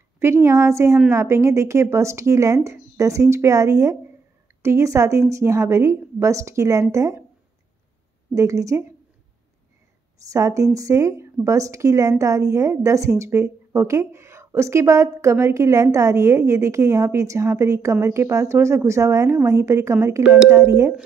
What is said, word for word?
फिर यहाँ से हम नापेंगे। देखिए बस्ट की लेंथ दस इंच पे आ रही है, तो ये सात इंच यहाँ पर ही बस्ट की लेंथ है। देख लीजिए सात इंच से बस्ट की लेंथ आ रही है दस इंच पे। ओके, उसके बाद कमर की लेंथ आ रही है, ये देखिए यहाँ पे जहाँ पर ही कमर के पास थोड़ा सा घुसा हुआ है ना, वहीं पर ही कमर की लेंथ आ रही है